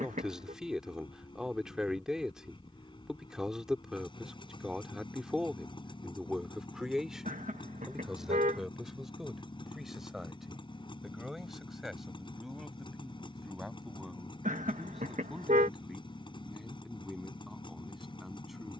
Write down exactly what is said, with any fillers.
not as the fiat of an arbitrary deity, but because of the purpose which God had before him in the work of creation, and because that purpose was good, free society, the growing success of the rule of the people throughout the world, proves that fundamentally men and women are honest and true.